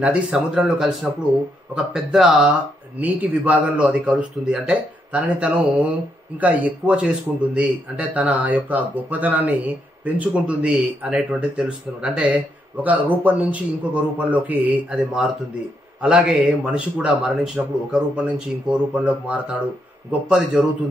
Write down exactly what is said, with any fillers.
నది సముద్రంలో కలిసినప్పుడు ఒక పెద్ద నీటి విభాగంలో అది కలుస్తుంది. అంటే తనని తను ఇంకా ఎక్కువ చేసుకుంటుంది, అంటే తన యొక్క గొప్పతనాన్ని పెంచుకుంటుంది అనేటువంటిది తెలుస్తుంది. అంటే ఒక రూపం నుంచి ఇంకొక రూపంలోకి అది మారుతుంది. అలాగే మనిషి కూడా మరణించినప్పుడు ఒక రూపం నుంచి ఇంకో రూపంలోకి మారుతాడు, గొప్పది జరుగుతుంది.